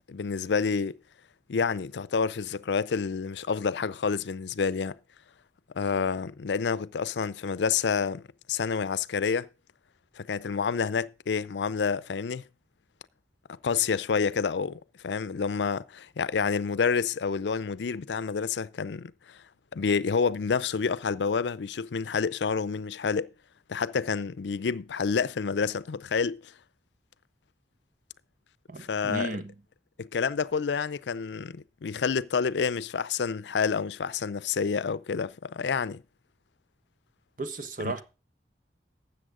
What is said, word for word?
بالنسبة لي يعني تعتبر في الذكريات اللي مش أفضل حاجة خالص بالنسبة لي يعني. آه لأن أنا كنت أصلا في مدرسة ثانوي عسكرية، فكانت المعاملة هناك إيه، معاملة فاهمني قاسية شوية كده، أو فاهم اللي هما يعني المدرس أو اللي هو المدير بتاع المدرسة كان بي هو بنفسه بيقف على البوابة بيشوف مين حالق شعره ومين مش حالق. ده حتى كان بيجيب حلاق في المدرسة، أنت متخيل؟ امم. فالكلام ده كله يعني كان بيخلي الطالب ايه، مش في احسن حال او مش في احسن نفسية او كده، فيعني. بص الصراحة